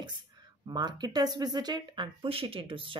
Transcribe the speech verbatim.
Mark it as visited and push it into stack.